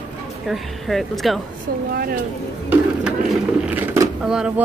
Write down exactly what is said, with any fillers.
Here, all right, let's go. It's a lot of... A lot of what?